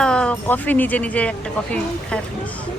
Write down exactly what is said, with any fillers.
Coffee নিজে নিজে একটা কফি খায় ফেলিস।